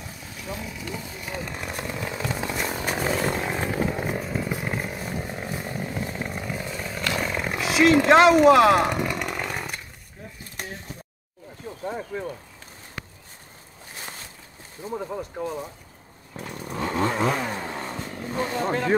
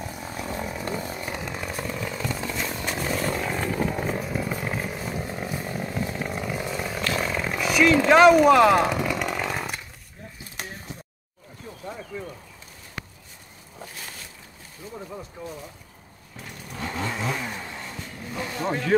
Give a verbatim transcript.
Xingaua! Aqui, ó, tranquilo. Não manda falar as calas lá.